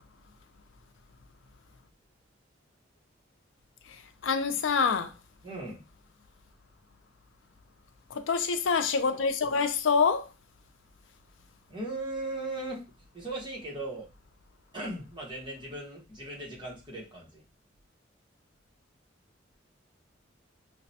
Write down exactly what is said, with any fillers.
あのさ、うん。今年さ、仕事忙しそう？うーん、忙しいけど、まあ全然自分、自分で時間作れる感じ。